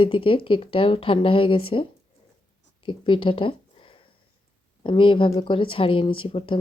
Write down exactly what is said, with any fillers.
এদিকে কেকটাও ঠান্ডা হয়ে গেছে, কেক পিঠাটা আমি এভাবে করে ছাড়িয়ে নিচ্ছি প্রথমে।